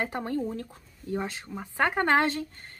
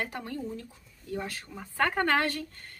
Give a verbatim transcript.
É tamanho único. E eu acho uma sacanagem